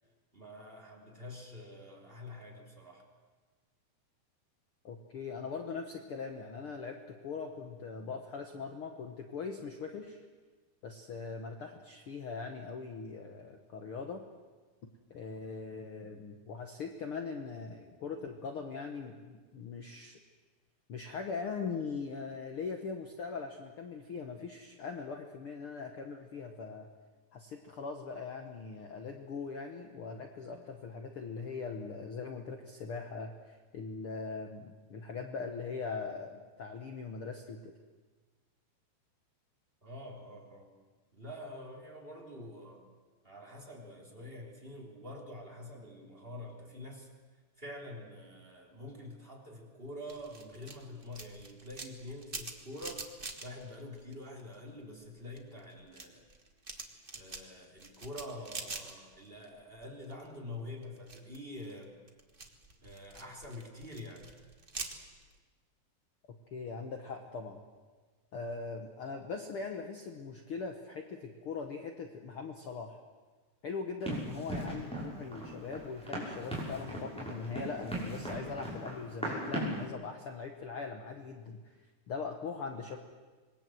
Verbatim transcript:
ما حبيتهاش آه، احلى حاجه بصراحه. اوكي، انا برضو نفس الكلام. يعني انا لعبت كوره وكنت بقف حارس مرمى، كنت كويس مش وحش، بس آه، ما ارتحتش فيها يعني قوي آه، كرياضه. آه، وحسيت كمان ان كره القدم يعني مش مش حاجه يعني آه، ليا فيها مستقبل عشان اكمل فيها. ما فيش امل واحد في المية ان انا اكمل فيها. فحسيت خلاص بقى يعني اليت جو يعني، واركز اكتر في الحاجات اللي هي ال- زي ما قلت لك السباحه، ال- الحاجات بقى اللي هي تعليمي ومدرستي وكده. اه اه اه. لا هي برضو على حسب ذوقي، يعني في برضو على حسب المهارة. انت في ناس فعلا آه، ممكن تتحط في الكورة من غير ما تتم، يعني تلاقي اتنين في الكورة، واحد بقاله كتير واحد اقل، بس تلاقي بتاع ال- آه، الكورة اللي اقل ده عنده الموهبة، فتلاقيه آه، احسن بكتير يعني. اوكي، عندك حق طبعا. آه، انا بس يعني بحس بمشكله في حته الكوره دي، حته محمد صلاح. حلو جدا ان هو يعلم روح الشباب ويخلي الشباب فعلا تفكر ان هي لا، انا مش بس عايز العب في الاهلي والزمالك، لا انا عايز ابقى احسن لعيب في العالم عادي جدا. ده بقى طموح عند شباب